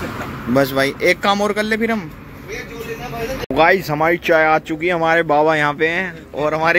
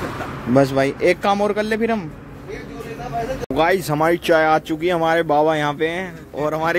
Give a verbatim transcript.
बस भाई एक काम और कर ले फिर हम। गाइस हमारी चाय आ चुकी है, हमारे बाबा यहाँ पे हैं और हमारे